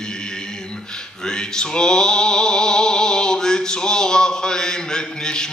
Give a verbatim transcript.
ויצרור בצרור החיים את נשמתו